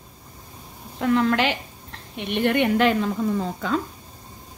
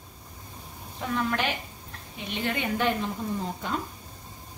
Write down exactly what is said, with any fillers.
അപ്പം നമ്മുടെ എല്ലുകറി എന്തായാലും നമുക്കൊന്ന് നോക്കാം.